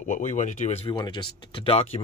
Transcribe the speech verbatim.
what we want to do is we want to just to document